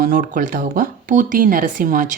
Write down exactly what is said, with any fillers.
ನೋಡ್ಕೊಳ್ತಾ ಹೋಗುವ. ಪೂತಿ ನರಸಿಂಹಾಚಾರ್ಯ